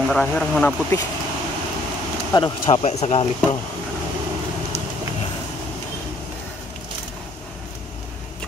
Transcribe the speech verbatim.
Terakhir warna putih. Aduh, capek sekali bro.